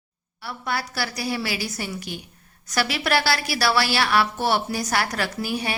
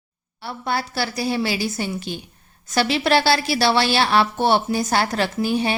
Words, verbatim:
अब बात करते हैं मेडिसिन की। सभी प्रकार की दवाइयाँ आपको अपने साथ रखनी है।